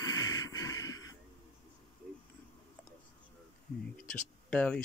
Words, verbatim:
You can just barely